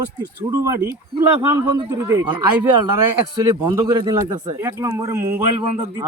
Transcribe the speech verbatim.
ছোট বাড়ি খোলা ফান বন্ধ করে দেয় আইপিএল দ্বারা অ্যাকচুয়ালি বন্ধ করে দিন লাগতেছে এক নম্বরে মোবাইল বন্ধ